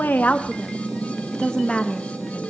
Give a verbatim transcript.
way out with him. It doesn't matter.